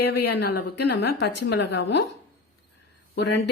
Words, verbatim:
தேவையான அளவுக்கு நம்ம பச்சை மிளகாவும் ஒரு ரெண்டு